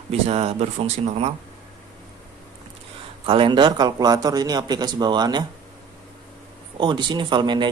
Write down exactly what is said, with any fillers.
bisa berfungsi normal. Kalender, kalkulator, ini aplikasi bawaannya. Oh, di sini file manager.